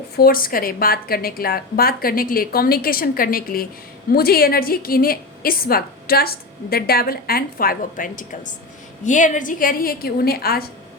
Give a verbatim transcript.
force करे बात करने के लिए बात करने के लिए कम्युनिकेशन करने के लिए, मुझे ये एनर्जी कि इन्हें इस वक्त trust the devil and five of pentacles, ये एनर्जी कह रही है कि उन्हें आज